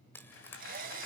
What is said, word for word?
(no speech)